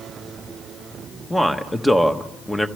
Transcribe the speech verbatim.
Why? A dog, whenever